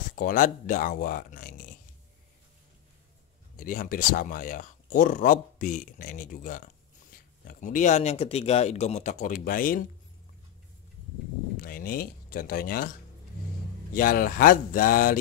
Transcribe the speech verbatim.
sekolah da'wa. Nah ini jadi hampir sama ya, qur rabbi. Nah ini juga. Nah kemudian yang ketiga idgham mutaqaribain. Nah ini contohnya yalhad dzalik.